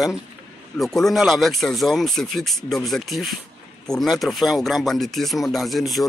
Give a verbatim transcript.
Le colonel avec ses hommes se fixe d'objectifs pour mettre fin au grand banditisme dans une zone